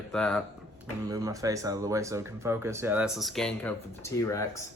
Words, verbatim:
that and move my face out of the way so it can focus. Yeah, that's the scan code for the T-Rex.